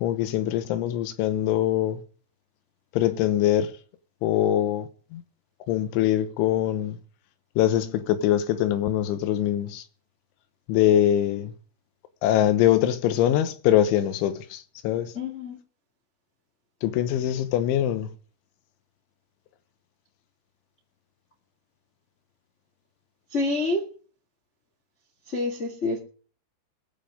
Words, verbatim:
Como que siempre estamos buscando pretender o cumplir con las expectativas que tenemos nosotros mismos de, ah, de otras personas, pero hacia nosotros, ¿sabes? Ujú. ¿Tú piensas eso también o no? Sí, sí, sí, sí.